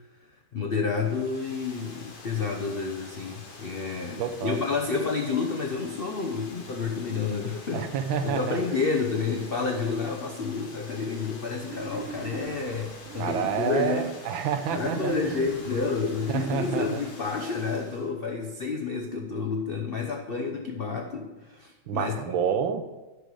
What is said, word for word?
Moderado e pesado às vezes, assim. É... E eu falo assim, eu falei de luta, mas eu não sou lutador também, não. Eu tô aprendendo também. Ele fala de luta, eu faço luta, academia, parece que não, o cara é. Cara é. Não é jeito, meu. De faixa, né? Tô, faz seis meses que eu tô lutando, mais apanho do que bato. Mas bom.